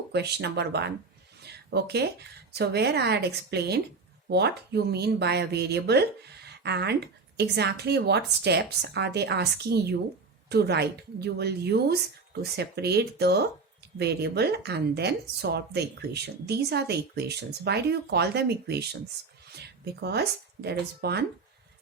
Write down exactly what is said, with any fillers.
question number one. Okay, so where I had explained what you mean by a variable and exactly what steps are they asking you to write. You will use to separate the variable and then solve the equation. These are the equations. Why do you call them equations? Because there is one